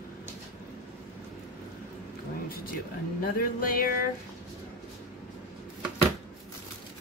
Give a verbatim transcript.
Going to do another layer